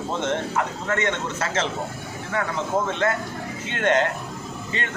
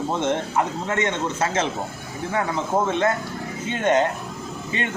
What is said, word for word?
போது அதுக்கு முன்னாடி எனக்கு ஒரு சங்கல்பம். இதுனா நம்ம கோவிலில் கீழே கீழ்